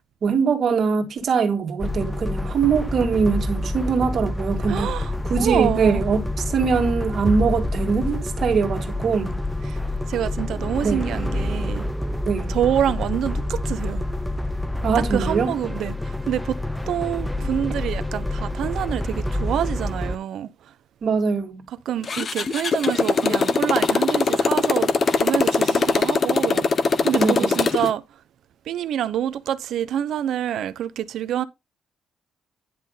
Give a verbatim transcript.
뭐 햄버거나 피자 이런 거 먹을 때도 그냥 한 모금이면 전 충분하더라고요. 근데 굳이 네, 우와. 없으면 안 먹어도 되는 스타일이어가지고 제가 진짜 너무 네, 신기한 게 네. 저랑 완전 똑같으세요. 아 딱 그 한 정말요? 모금, 네. 근데 보통 분들이 약간 다 탄산을 되게 좋아하시잖아요. 맞아요. 가끔 이렇게 편의점에서 그냥 콜라 이렇게 한 캔씩 사서 구매해서 드시기도 하고. 근데 저도 네. 진짜 삐님이랑 너무 똑같이 탄산을 그렇게 즐겨